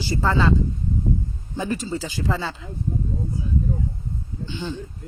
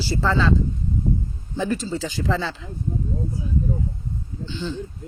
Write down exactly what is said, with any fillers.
Shipana hapa. Maduti mbo ita shipana hapa.